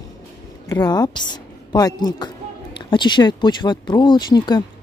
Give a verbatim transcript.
рапс, патник. Очищает почву от проволочника,